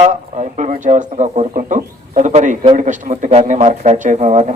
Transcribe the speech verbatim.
implement చేయవలసిందిగా కోరుకుంటూ తదుపరి గౌడి కృష్ణమూర్తి గారిని మార్కెట్ యాడ్ చేయడం వారిని